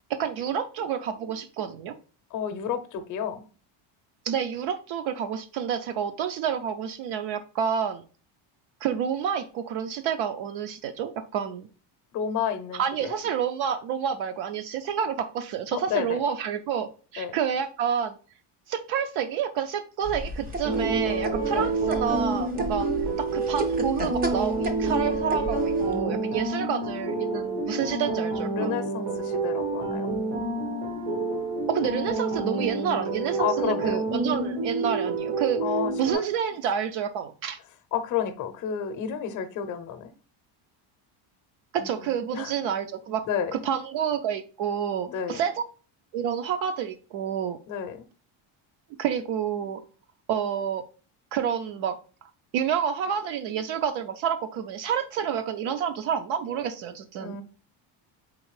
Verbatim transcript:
약간 유럽 쪽을 가보고 싶거든요. 어, 유럽 쪽이요? 네, 유럽 쪽을 가고 싶은데 제가 어떤 시대로 가고 싶냐면 약간 그 로마 있고 그런 시대가 어느 시대죠? 약간 로마 있는 아니요, 시대. 사실 로마 로마 말고 아니요, 제 생각을 바꿨어요. 저 어, 사실 네네. 로마 말고 네. 그 약간 십팔 세기? 약간 십구 세기 그쯤에 약간 프랑스나 약간 딱 그 반고흐 막 나오고 살아 살아가고 있고 약간 예술가들 있는 무슨 시대인지 알죠? 약간. 르네상스 시대라고 하나요? 어 근데 르네상스 너무 옛날 아니 아, 르네상스는 그 그러게요. 완전 옛날이 아니에요. 그 어, 무슨 십팔 시대인지 알죠? 약간 아, 그러니까 그 이름이 잘 기억이 안 나네. 그쵸. 그 뭔지는 알죠. 그 막 네. 그 반고흐가 있고 네. 세잔 이런 화가들 있고 네. 그리고 어 그런 막 유명한 화가들이나 예술가들 막 살았고 그분이 샤르트르 약간 이런 사람도 살았나? 모르겠어요. 어쨌든. 음.